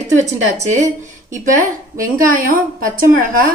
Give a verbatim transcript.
எடுத்து வச்சுட்டாச்சு. இப்ப வெங்காயம், பச்சை மிளகாய்,